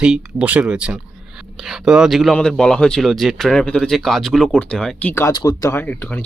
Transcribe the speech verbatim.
মধ্যেই বসে রয়েছেন। তো দাদা যেগুলো আমাদের বলা হয়েছিল যে ট্রেনের ভেতরে যে কাজগুলো করতে হয়, কি কাজ করতে হয় একটুখানি